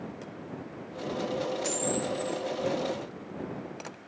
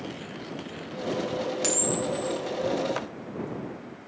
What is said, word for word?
(no speech)